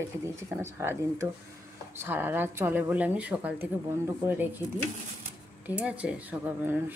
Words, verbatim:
রেখে দিয়েছি, কারণ সারাদিন তো সারা রাত চলে বলে আমি সকাল থেকে বন্ধ করে রেখে দিই। ঠিক আছে, সকাল